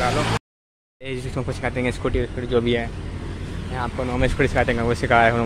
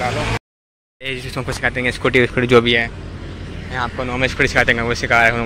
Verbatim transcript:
डालो जिसको सिखाते हैं स्कूटी स्कूटी जो भी है। मैं आपको नॉर्मल स्कूटी सिखाते हैं वो सिखा रहा हूँ।